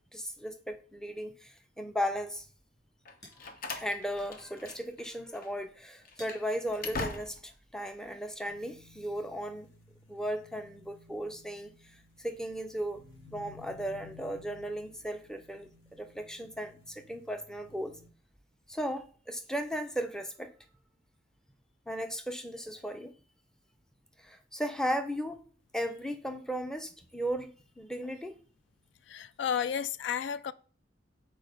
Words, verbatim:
disrespect leading imbalance and uh, so justifications avoid so advise always invest time and understanding your own worth and before saying seeking is your from other and uh, journaling self reflections and setting personal goals so strength and self-respect. My next question, this is for you. So have you ever compromised your dignity? Uh, yes, I have